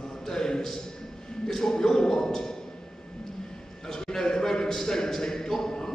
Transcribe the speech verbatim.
Days. It's what we all want. As we know, the Rolling Stones ain't got none.